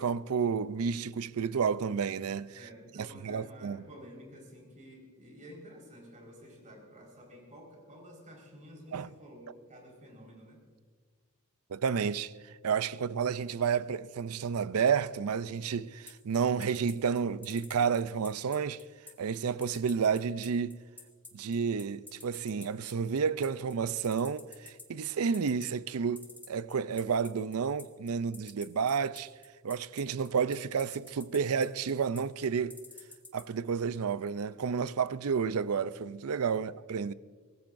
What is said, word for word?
campo místico espiritual também, né? Essa relação. Exatamente. Eu acho que quanto mais a gente vai apre- sendo estando aberto, mais a gente não rejeitando de cara as informações, a gente tem a possibilidade de, de tipo assim, absorver aquela informação e discernir se aquilo é, co- é válido ou não, né, nos debates. Eu acho que a gente não pode ficar assim, super reativo a não querer aprender coisas novas, né? Como o nosso papo de hoje agora, foi muito legal, né, aprender.